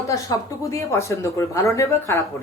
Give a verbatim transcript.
তার সবটুকু দিয়ে পছন্দ করে, ভালো নেবে খারাপ